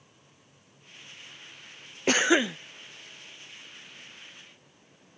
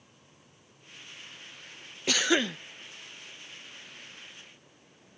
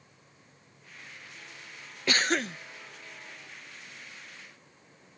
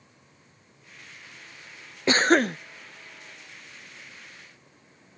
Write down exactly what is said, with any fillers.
(no speech)